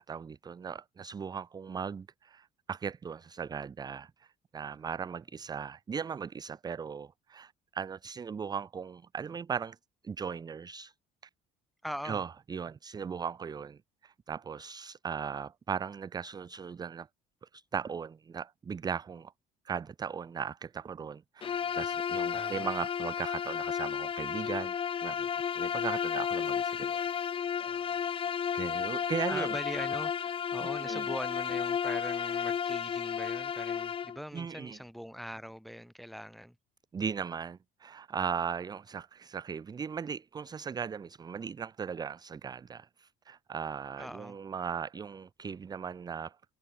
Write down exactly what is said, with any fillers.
Tawag dito, na nasubukan kong mag-akyat dun sa Sagada na para mag-isa, di naman mag-isa pero ano sinubukan kong alam mo yung parang joiners? Oo. Oh, yun sinubukan ko yun. Tapos, ah, parang nagkasunod-sunod lang na taon na bigla akong kada taon naakyat ako ro'n. Tas yung may mga pagkakataon na kasama kong kaibigan, na may pagkakataon na ako lang mag-isa, gano'n. Gayo kaya Ah, yun. bale ano, oo nasubukan mo na yung parang mag-caving ba yun? Parang di ba minsan Mm. isang buong araw ba yun kailangan? Di naman. Ah, yung sa sa cave hindi mali kung sa Sagada mismo maliit lang talaga ang Sagada. Ah, Oo. yung mga yung cave naman na